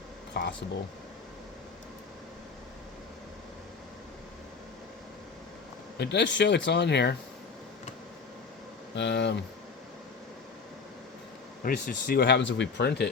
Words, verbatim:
possible. It does show it's on here. Um, let me just see what happens if we print it.